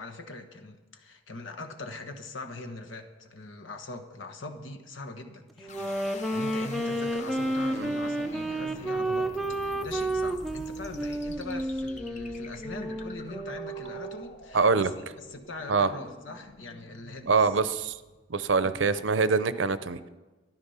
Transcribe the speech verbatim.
على فكرة كان كان من أكتر الحاجات الصعبة هي النرفات، الأعصاب الأعصاب دي صعبة جدا يعني. إن أنت إن أنت تفك الأعصاب وتعرف إن الأعصاب دي هز فيها عضلات، ده شيء صعب. أنت بقى بت- إيه، أنت بقى في ال... في الأسنان بتقولي إن أنت عندك الأناتومي، هقول بس لك. بس بتاع اه الراس صح؟ يعني الهيد اه بس. بص بص هقول لك، هي اسمها هيدن نيك اناتومي.